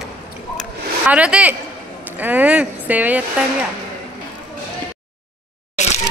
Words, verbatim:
Arati, eh, సేవ చేస్తానుగా.